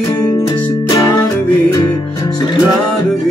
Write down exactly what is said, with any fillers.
Sa glada vi, sa glada vi.